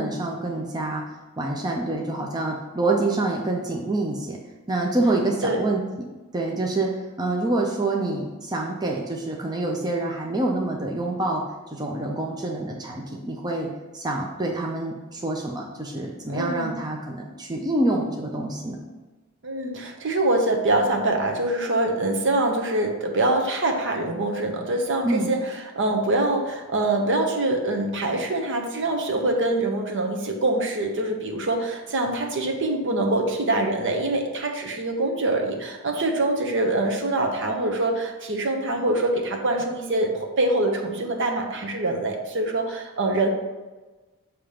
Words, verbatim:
本上更加完善，对，就好像逻辑上也更紧密一些。那最后一个小问题，对，就是嗯、呃，如果说你想给，就是可能有些人还没有那么的拥抱这种人工智能的产品，你会想对他们说什么？就是怎么样让他可能去应用这个东西呢？嗯，其实我想比较想表达就是说，嗯，希望就是不要害怕人工智能，就希望这些，嗯嗯，不要，呃，不要去，嗯，排斥它，其实要学会跟人工智能一起共事。就是比如说，像它其实并不能够替代人类，因为它只是一个工具而已。那最终其实，呃，疏导它，或者说提升它，或者说给它灌输一些背后的程序和代码的还是人类。所以说，呃，人